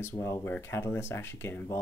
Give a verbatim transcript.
as well, where catalysts actually get involved